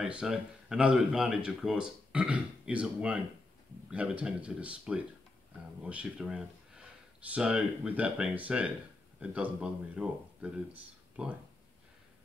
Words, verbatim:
So another advantage, of course, is it won't have a tendency to split um, or shift around. So with that being said, it doesn't bother me at all that it's playing.